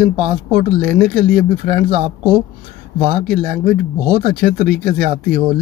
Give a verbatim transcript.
Passport लेने के लिए भी फ्रेंड्स आपको वहाँ की लैंग्वेज बहुत अच्छे तरीके से आती हो।